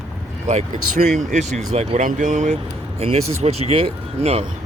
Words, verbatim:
like extreme issues like what I'm dealing with, and this is what you get. No.